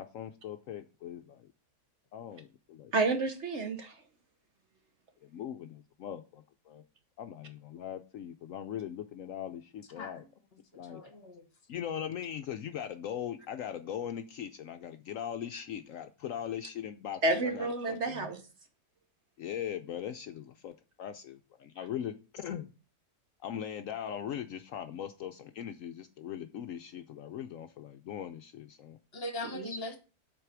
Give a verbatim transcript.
some stuff packed, but it's like, I don't like I understand. And moving is a motherfucker, bro. I'm not even gonna lie to you, because I'm really looking at all this shit that I like. You know what I mean? Because you gotta go, I gotta go in the kitchen. I gotta get all this shit. I gotta put all this shit in boxes. Every room in the house. Yeah, bro, that shit is a fucking process, bro. And I really, I'm laying down. I'm really just trying to muster up some energy just to really do this shit, because I really don't feel like doing this shit. So, nigga, I'm gonna get less.